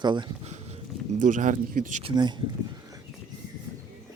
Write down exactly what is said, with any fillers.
Але дуже гарні квіточки в неї.